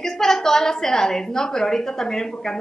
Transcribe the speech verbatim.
que es para todas las edades, ¿no? Pero ahorita también enfocando